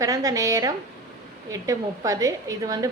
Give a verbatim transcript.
பிறந்த நேரம் எட்டு முப்பது. இது வந்து